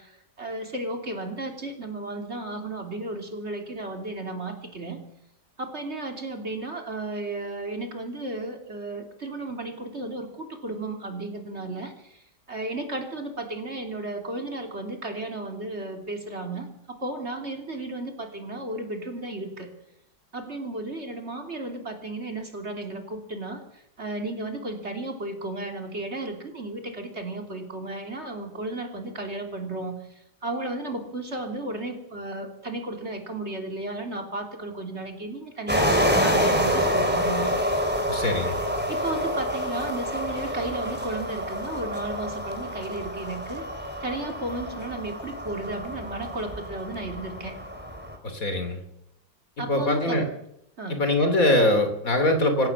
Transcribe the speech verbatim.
அ சரி ஓகே வந்தாச்சு. நம்ம வந்து தான் ஆகணும் அப்படிங்கிற ஒரு சூழ்நிலைக்கு நான் வந்து என்ன நான் மாத்திக்கிறேன். அப்ப என்ன ஆச்சு அப்படின்னா, அ எனக்கு வந்து அ திருமணம் பண்ணி குடுத்தது வந்து ஒரு கூட்டு குடும்பம் அப்படிங்கிறதுனால, அ எனக்கு அடுத்து வந்து பார்த்தீங்கன்னா, என்னோட கொழுந்தனாருக்கு வந்து கல்யாணம் வந்து பேசுறாங்க. அப்போ நாங்க இருந்த வீடு வந்து பார்த்தீங்கன்னா, ஒரு பெட்ரூம் தான் இருக்கு. அப்படிங்கும்போது என்னோட மாமியார் வந்து பார்த்தீங்கன்னா, என்ன சொல்றாங்க எங்கள கூப்ட்டுனா, "அ நீங்க வந்து கொஞ்சம் தனியா போய்க்கோங்க. நமக்கு இடம் இருக்கு. நீங்க வீட்ட கட்டி தனியா போய்க்கோங்க. ஏன்னா, உங்க கொழுந்தனாருக்கு வந்து கல்யாணம் பண்றோம். அவங்கள வந்து நம்ம புதுசா வந்து உடனே அ தனி குடித்தனம் வைக்க முடியாது இல்லையா? அதனால நான் பார்த்துக்கணும் கொஞ்ச நாளைக்கு. நீங்க தனியா போய்க்கோங்க." அப்படிங்கிற மாரி சொல்றாங்க. சரி. இப்ப வந்து பார்த்தீங்கன்னா, அந்த சூழ்நிலையில கையில வந்து குழந்தை இருக்குங்க. ஒரு நாலு மாச குழந்தை கையில இருக்கு எனக்கு. தனியா போங்கன்னு சொன்னா நம்ம எப்படி போறது? அப்படின்னு நான் மனக்குழப்பத்துல வந்து நான் இருந்திருக்கேன். ஓ! சரிங்க. இப்ப அப்போ வந்து பார்த்தீங்கன்னா, பாத் ஆ. இப்ப நீங்க வந்து நகரத்தில பொற